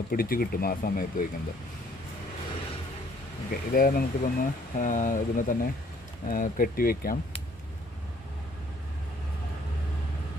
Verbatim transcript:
പിടിച്ച് കിട്ടും ആ സമയത്ത് വയ്ക്കുന്നത്. ഓക്കെ, ഇത് നമുക്കിതൊന്ന് ഇതിനെ തന്നെ കെട്ടി വയ്ക്കാം.